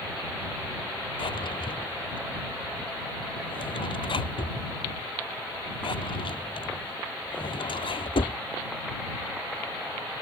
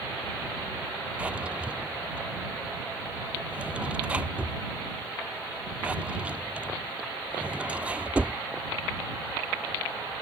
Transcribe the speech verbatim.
(no speech)